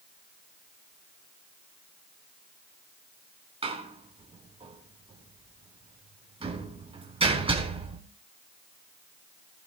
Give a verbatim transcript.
(no speech)